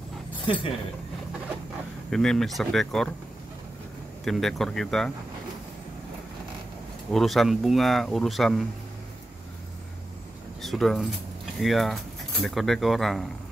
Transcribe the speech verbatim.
Ini Mister Dekor, tim dekor kita. Urusan bunga, urusan sudah iya dekor-dekor.